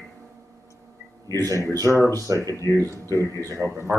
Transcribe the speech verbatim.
using reserves, they could use do it using open market.